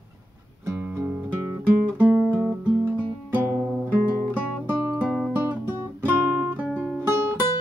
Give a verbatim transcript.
(no speech)